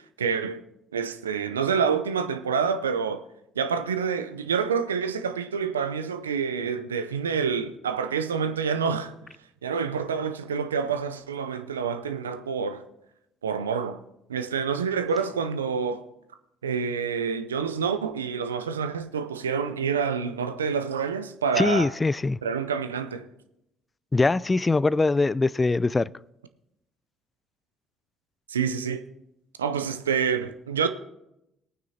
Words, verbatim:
que este, no es de la última temporada, pero ya a partir de... Yo recuerdo que vi ese capítulo y para mí es lo que define el... A partir de este momento ya no, ya no me importa mucho qué es lo que va a pasar, solamente la va a terminar por, por morbo. Este, no sé si recuerdas cuando eh, Jon Snow y los demás personajes propusieron ir al norte de las murallas Sí, para sí, sí. traer un caminante. Ya, sí, sí, me acuerdo de, de ese, de ese arco. Sí, sí, sí. Ah, pues este, yo